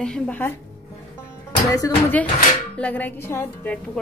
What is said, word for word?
बाहर। वैसे तो मुझे लग रहा है कि शायद ब्रेड पकौड़े